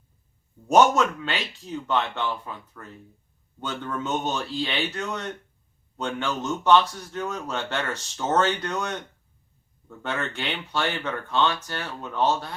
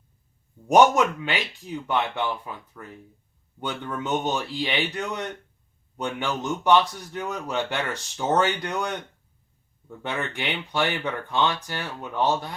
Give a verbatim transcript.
What would make you buy Battlefront three? Would the removal of E A do it? Would no loot boxes do it? Would a better story do it? Would better gameplay, better content? Would all that?